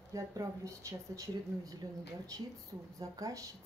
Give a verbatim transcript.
Я отправлю сейчас очередную зеленую горчицу заказчице.